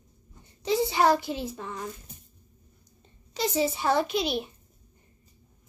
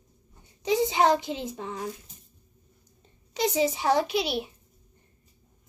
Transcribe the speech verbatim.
This is Hello Kitty's mom. This is Hello Kitty.